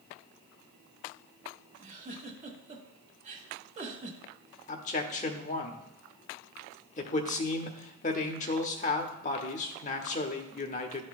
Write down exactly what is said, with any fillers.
Objection one. It would seem that angels have bodies naturally united